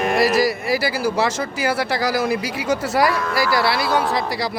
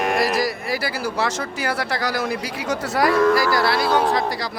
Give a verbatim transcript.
এই যে এইটা কিন্তু বাষট্টি হাজার টাকা হলে উনি বিক্রি করতে চায়। এইটা রানীগঞ্জ হাট থেকে আপনার